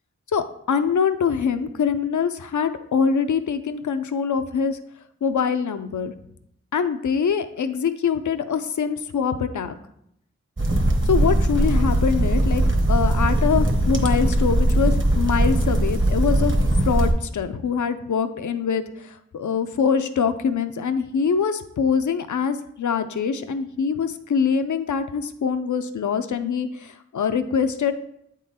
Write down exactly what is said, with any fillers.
So, unknown to him, criminals had already taken control of his mobile number and they executed a SIM swap attack. So, what truly happened is like uh, at a mobile store which was miles away, there was a fraudster who had walked in with uh, forged documents and he was posing as Rajesh and he was claiming that his phone was lost and he uh, requested